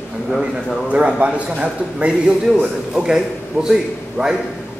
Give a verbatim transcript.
And I mean, the Ramban is going to have to, maybe he'll deal with it. Okay, we'll see, right?